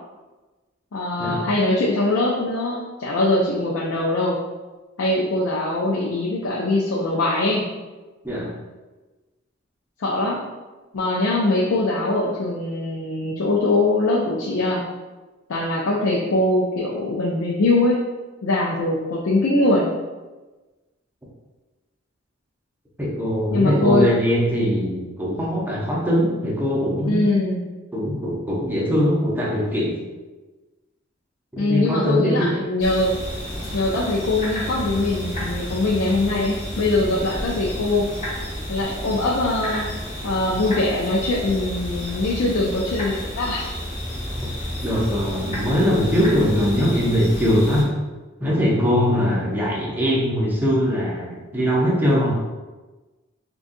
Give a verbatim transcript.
Ờ, hay nói chuyện trong lớp nữa, chả bao giờ chịu ngồi bàn đầu đâu, hay bị cô giáo để ý với cả ghi sổ đầu bài ấy, Dạ. sợ lắm. Mà nhá, mấy cô giáo ở trường chỗ chỗ lớp của chị à, toàn là các thầy cô kiểu gần về hưu ấy, già rồi có tính kinh người. thầy cô Nhưng Những mà thầy cô thôi. bên em thì cũng không có phải khó tính, thầy cô cũng Ừ, cũng cũng cũng dễ thương lắm, cũng tạo điều kiện. ừ, Em nhưng khó mà tôi tính nghĩ thì là nhờ nhờ các thầy cô mới khóc với mình mới có mình ngày hôm nay ấy. Bây giờ gặp lại các thầy cô lại ôm ấp ờ, ờ, vui vẻ nói chuyện như chưa từng nói chuyện. À, đợt ờ, mới lần trước rồi lần nhất em về trường á, mấy thầy cô mà dạy em hồi xưa là đi đâu hết trơn rồi.